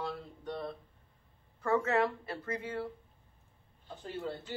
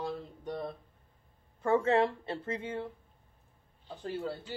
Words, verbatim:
on the program and preview. I'll show you what I do.